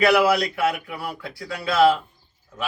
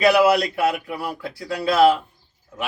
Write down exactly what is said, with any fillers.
గెలవాలి కార్యక్రమం ఖచ్చితంగా